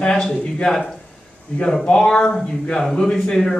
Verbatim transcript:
Fantastic. You've got, you've got a bar, you've got a movie theater,